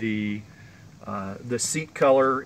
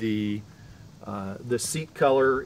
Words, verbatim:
The, uh, the seat color